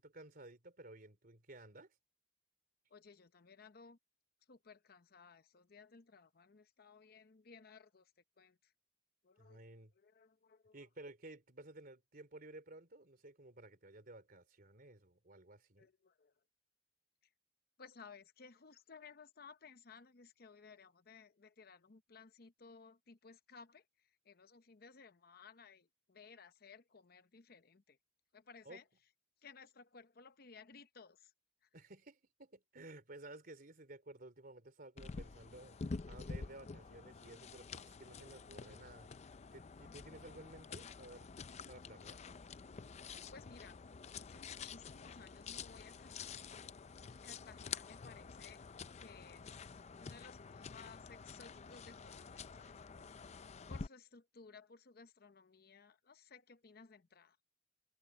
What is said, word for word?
poquito cansadito, pero bien, ¿tú en qué andas? Oye, yo también ando súper cansada. Estos días del trabajo han estado bien, bien arduos, te cuento. Ay, y, pero ¿qué? ¿Vas a tener tiempo libre pronto? No sé, como para que te vayas de vacaciones o, o algo así. Pues sabes que justo en eso estaba pensando, que es que hoy deberíamos de, de tirarnos un plancito tipo escape, irnos un fin de semana y ver, hacer, comer diferente. Me parece Oh, que nuestro cuerpo lo pide a gritos. pues sabes que sí, estoy de acuerdo. Últimamente estaba como pensando a dónde ir de vacaciones y eso, pero pues es que no se me ocurre nada. ¿Qué- ¿Y tú tienes algo en mente? A ver, para planear. Pues mira, muchísimos años no voy a Cartagena. Cartagena me parece que es uno de los sitios más exóticos de Colombia. Por su estructura, por su gastronomía. No sé qué opinas de entrada.